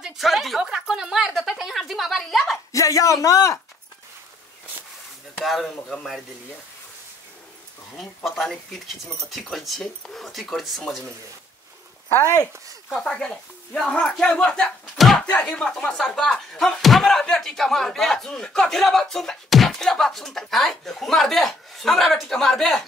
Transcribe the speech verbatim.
छोड़ दियो ओकरा कोने मार देतै त यहाँ जिम्मेवारी लेबै ये आओ ना बेकार में मौका मार देलिए हम पता नहीं पीठ खींच में कथि कहै छै कथि कर समझ में नहीं है कथा गेले यहाँ के होता होता ही मत मसरबा हम हमरा बेटी का मार बे कथिला बात सुनता कथिला बात सुनता है मार बे हमरा बेटी का मार बे